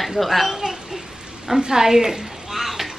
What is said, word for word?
Go out. I'm tired.